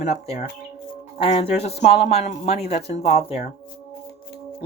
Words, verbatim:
up there. And there's a small amount of money that's involved there.